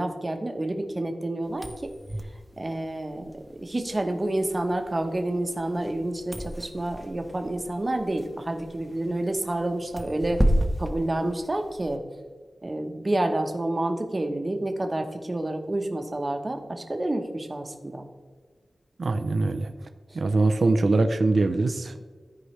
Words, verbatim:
Laf geldiğinde öyle bir kenetleniyorlar ki e, hiç hani bu insanlar kavga eden insanlar, evin içinde çatışma yapan insanlar değil. Halbuki birbirlerine öyle sarılmışlar, öyle kabullenmişler ki e, bir yerden sonra o mantık evliliği ne kadar fikir olarak uyuşmasalar da aşka dönüşmüş aslında. Aynen öyle. O zaman sonuç olarak şunu diyebiliriz.